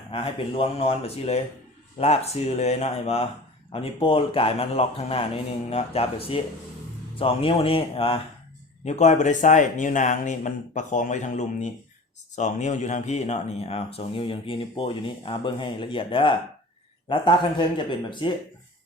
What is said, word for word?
ให้เป็นลวงนอนแบบนี้เลยลากซื้อเลยนะเห็นปะเอานิ้วโป้งก่ายมันล็อกทางหน้านิดนึงนะจับแบบนี้สองนิ้วนี่เห็นปะนิ้วก้อยบริไซนิ้วนางนี่มันประคองไว้ทางลุมนี่สองนิ้วอยู่ทางพี่เนาะนี่เอาสองนิ้วอยู่ทางพี่นิ้วโป้งอยู่นี่เอาเบิ้งให้ละเอียดเด้อแล้วตาข้างเทิงจะเป็นแบบนี้